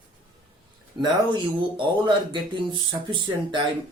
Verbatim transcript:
Now you all are getting sufficient time